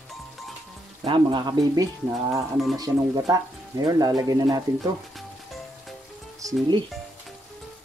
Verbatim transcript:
Yan mga kabibi, na ano na siya nung gata. Ngayon lalagyan na natin to sili.